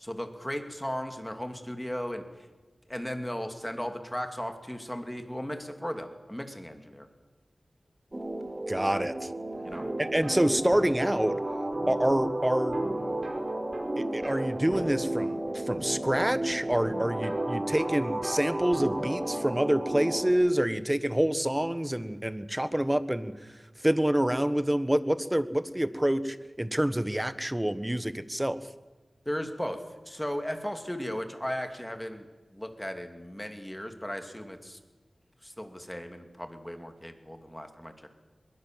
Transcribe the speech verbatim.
So they'll create songs in their home studio, and and then they'll send all the tracks off to somebody who will mix it for them, a mixing engineer. Got it. You know. And, and so starting out, are are are you doing this from from scratch? Are are you you taking samples of beats from other places? Are you taking whole songs and and chopping them up and fiddling around with them? What what's the what's the approach in terms of the actual music itself? There's both. So F L Studio, which I actually haven't looked at in many years, but I assume it's still the same and probably way more capable than last time I checked